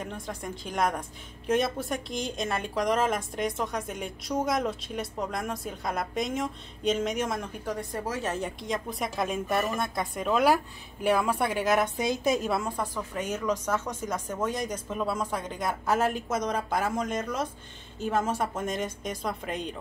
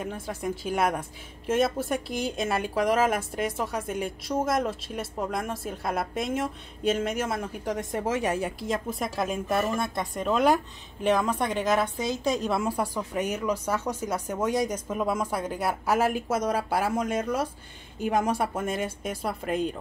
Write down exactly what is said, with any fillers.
nuestras enchiladas. Yo ya puse aquí en la licuadora las tres hojas de lechuga, los chiles poblanos y el jalapeño y el medio manojito de cebolla, y aquí ya puse a calentar una cacerola. Le vamos a agregar aceite y vamos a sofreír los ajos y la cebolla, y después lo vamos a agregar a la licuadora para molerlos y vamos a poner eso a freír.